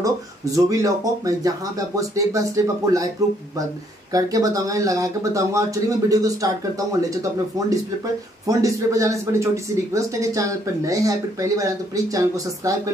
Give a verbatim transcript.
जो भी लॉक हो मैं जहाँ पे आपको स्टेप बाय स्टेप आपको लाइव प्रूफ करके बताऊंगा, लगा के बताऊंगा। और चलिए मैं वीडियो को स्टार्ट करता हूँ। ले चलते अपने फोन डिस्प्ले पर। फोन डिस्प्ले पर जाने से पहले छोटी सी रिक्वेस्ट है कि चैनल पर नए हैं फिर पहली बार आए तो प्लीज चैनल को सब्सक्राइब कर